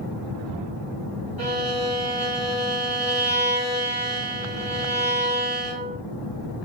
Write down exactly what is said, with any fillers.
(no speech)